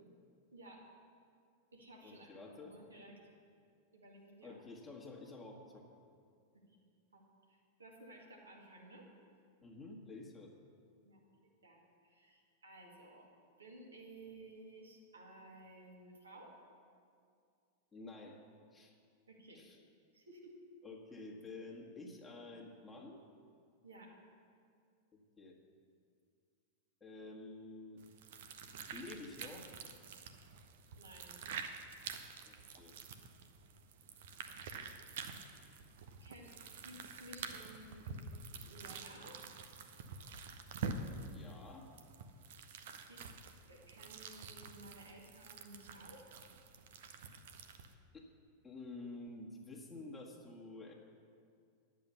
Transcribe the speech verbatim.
Ja, schon Okay, einmal warte. ungerecht überlegt, ja. Okay, ich glaube, ich habe ich hab auch. Ich hab auch. Okay, komm. Du hast gesagt, ich darf anfangen, ne? Mhm, Ladies first. Ja, okay, gerne. Also, bin ich eine Frau? Nein. Okay. Okay, bin ich ein Mann? Ja. Okay. Ähm, lebe ich noch? Nein. Okay. Kennst du mich über Männer? Ja. Kennen meine Eltern mich auch? Mm, die wissen, dass du